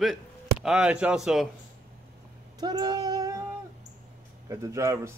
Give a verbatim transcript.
But all right, y'all. So, ta-da! Got the driver's